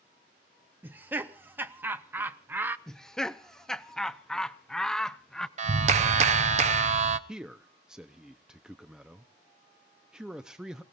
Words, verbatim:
"Here," said he to Cucumetto, "here are three